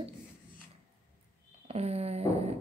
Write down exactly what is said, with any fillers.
Ee,